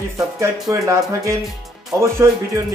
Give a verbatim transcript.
subscribe করে না থাকেন অবশ্যই ভিডিও